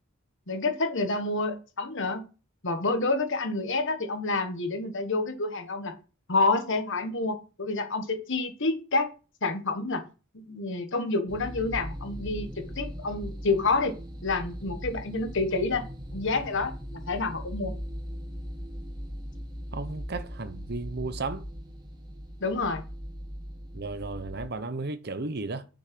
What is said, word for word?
để kích thích người ta mua sắm nữa. Và với đối với cái anh người S đó, thì ông làm gì để người ta vô cái cửa hàng ông là họ sẽ phải mua, bởi vì rằng ông sẽ chi tiết các sản phẩm là công dụng của nó như thế nào, ông ghi trực tiếp, ông chịu khó đi làm một cái bảng cho nó kỹ kỹ lên, giá cái đó là thể nào họ cũng mua. Phong cách hành vi mua sắm. Đúng rồi. Rồi rồi hồi nãy bà nói mấy cái chữ gì đó